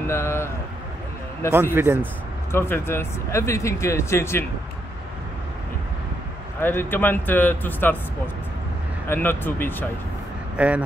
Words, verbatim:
uh, confidence confidence everything uh, changing. I recommend uh, to start sport and not to be shy. And